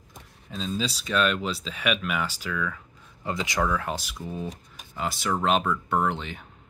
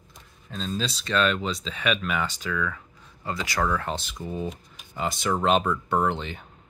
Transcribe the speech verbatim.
And then this guy was the headmaster of the Charterhouse School, uh, Sir Robert Burleigh.